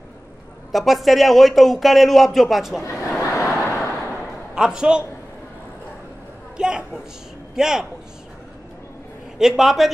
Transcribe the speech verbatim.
તપશ્ચર્યા હોય તો ઉકાળેલું આપજો પાછું. આપશો? ક્યાં આપોશ? ક્યાં આપોશ? એક બાપે